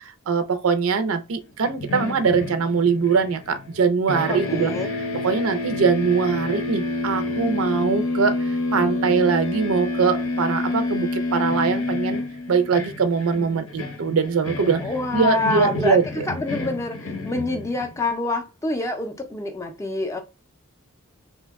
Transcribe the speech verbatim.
Eee, pokoknya nanti kan kita memang ada rencana mau liburan ya, Kak, Januari aku bilang, Oke. "Pokoknya nanti Januari nih aku mau ke pantai lagi, mau ke para apa, ke Bukit Paralayang, pengen balik lagi ke momen-momen itu." Dan suamiku bilang, "Iya iya Wah, iya," berarti Kakak gitu. bener-bener menyediakan waktu ya untuk menikmati, eee